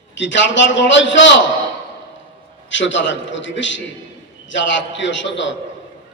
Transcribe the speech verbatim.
কি কারবার গড়াইছ? সুতরাং প্রতিবেশী, যারা আত্মীয় স্বজন,